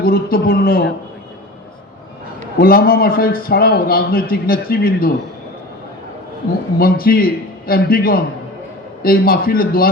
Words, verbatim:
গুরুত্বপূর্ণ ওলামা মাশায়েখ ছাড়াও রাজনৈতিক নেতৃবৃন্দ, মন্ত্রী, এমপিগণ এই মাহফিলে দোয়া